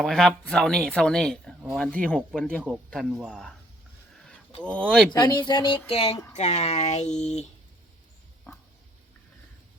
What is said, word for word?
ครับเสาร์นี้เสาร์นี้วันที่หกวันที่หกธันวาโอ้ยเสาร์นี้เสาร์นี้แกงไก่